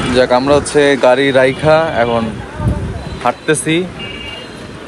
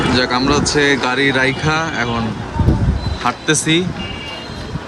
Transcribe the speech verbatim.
যাক আমরা হচ্ছে গাড়ি রাইখা এখন হাঁটতেছি